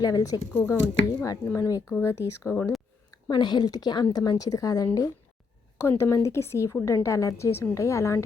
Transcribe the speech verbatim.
Levels ఎక్కువగా ఉంటాయి, వాటిని మనం ఎక్కువగా తీసుకోకూడదు, మన హెల్త్కి అంత మంచిది కాదండి. కొంతమందికి సీ ఫుడ్ అంటే అలర్జీస్ ఉంటాయి, అలాంటి